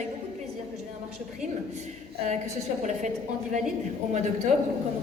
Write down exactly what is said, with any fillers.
Avec beaucoup de plaisir que je viens à Marche Prime, euh, que ce soit pour la fête Antivalides au mois d'octobre, comme